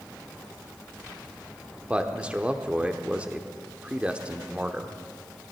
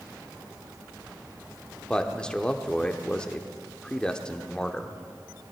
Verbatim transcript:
But Mister Lovejoy was a predestined martyr.